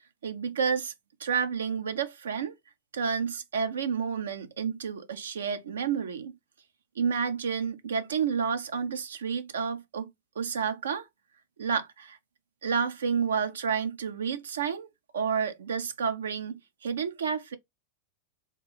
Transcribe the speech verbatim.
Like because traveling with a friend turns every moment into a shared memory. Imagine getting lost on the street of o- Osaka, la- laughing while trying to read sign, or discovering hidden cafe